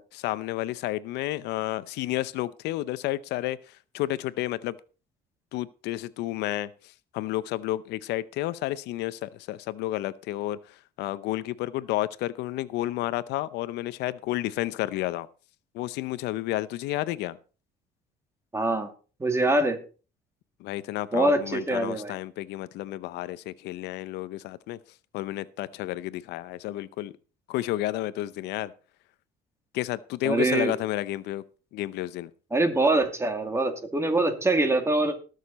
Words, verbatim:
सामने वाली साइड में सीनियर्स लोग थे, उधर साइड सारे छोटे छोटे, मतलब तू जैसे तू मैं, हम लोग सब लोग एक साइड थे और सारे सीनियर्स सब लोग अलग थे। और गोलकीपर को डॉच करके उन्होंने गोल मारा था और मैंने शायद गोल डिफेंस कर लिया था। वो सीन मुझे अभी भी याद है, तुझे याद है क्या? हाँ, मुझे याद है। भाई इतना बहुत प्राउड अच्छे मोमेंट से था ना याद है उस भाई। टाइम पे कि मतलब मैं बाहर ऐसे खेलने आए इन लोगों के साथ में और मैंने इतना अच्छा करके दिखाया, ऐसा बिल्कुल खुश हो गया था मैं तो उस दिन यार। कैसा तू तेरे को अरे कैसा लगा था मेरा गेम प्ले गेम प्ले उस दिन? अरे बहुत अच्छा है यार, बहुत अच्छा, तूने बहुत अच्छा खेला था। और